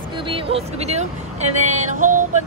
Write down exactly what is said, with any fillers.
Scooby, well Scooby-Doo, and then a whole bunch